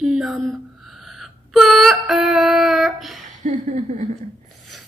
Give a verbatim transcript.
number.